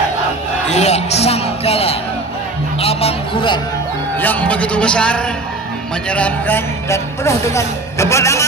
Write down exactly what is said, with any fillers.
Iya, Sangkala Amangkurat yang begitu besar, menyeramkan dan penuh dengan kebenaran.